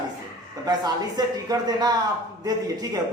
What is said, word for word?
से, तो वैशाली से टिकट देना आप दे दिए, ठीक है।